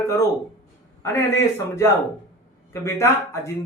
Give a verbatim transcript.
કરો અને એને સમજાવો કે બેટા આ જિંદગી